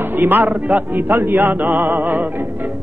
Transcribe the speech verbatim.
di marca italiana.